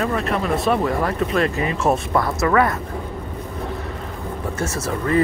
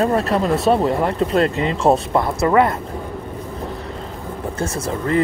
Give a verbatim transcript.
Whenever I come in the subway, I like to play a game called Spot the Rat. But this is a real